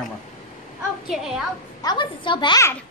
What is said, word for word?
Okay, that wasn't so bad.